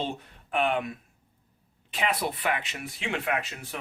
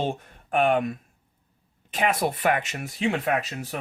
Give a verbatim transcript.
um, castle factions, human factions. So